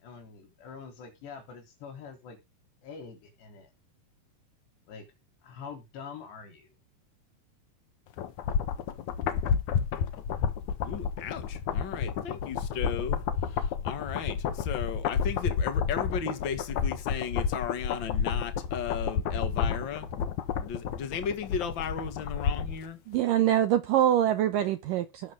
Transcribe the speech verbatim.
And when everyone's like, yeah, but it still has, like, egg in it. Like, how dumb are you? Ooh, ouch. All right. Thank you, Stove. All right. So I think that everybody's basically saying it's Ariana, not uh, Elvira. Does, does anybody think that Elvira was in the wrong here? Yeah, no. The poll everybody picked